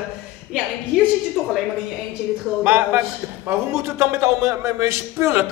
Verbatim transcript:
Ja, hier zit je toch alleen maar in je eentje in het grote maar, maar, maar hoe moet het dan met al mijn, mijn, mijn spullen?